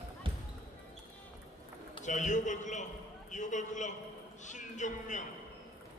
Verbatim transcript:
자, 유호골클럽, 유호골클럽 신종명